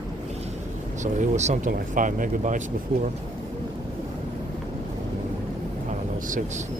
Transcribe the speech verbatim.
So it was something like five megabytes before. I don't know, six,